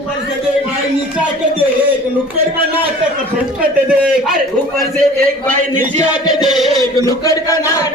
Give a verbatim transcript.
ऊपर से देख भाई नीचे आके देख नुक्कड़ का नाटक फुटफट देख, अरे ऊपर से देख भाई नीचे आके देख नुक्कड़ का नाटक